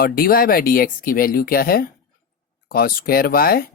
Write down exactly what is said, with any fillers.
और D Y by D x की value क्या है, कॉस स्क्वायर वाई